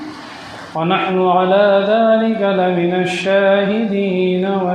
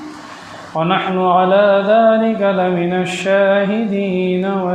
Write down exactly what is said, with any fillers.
ونحن على ذلك لمن الشاهدين